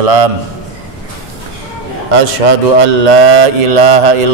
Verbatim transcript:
Asyhadu an la ilaha illallah